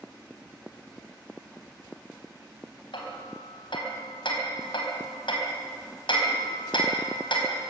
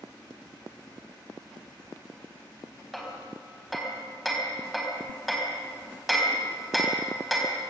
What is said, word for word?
(no speech)